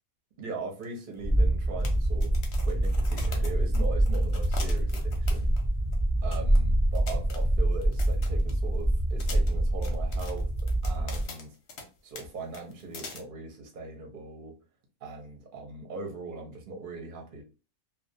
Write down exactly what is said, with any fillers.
Yeah, I've recently been trying to sort of quit nicotine. Really. It's not it's not the most serious addiction, um, but I, I feel that it's like taking sort of it's taking a toll on my health, and sort of financially it's not really sustainable, and um overall I'm just not really happy